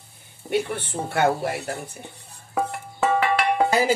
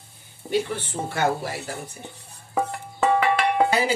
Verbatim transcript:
बिल्कुल सूखा हुआ एकदम से।